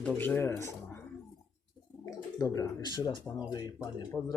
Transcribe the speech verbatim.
Dobrze jest. No. Dobra, jeszcze raz panowie i panie pozdrawiam.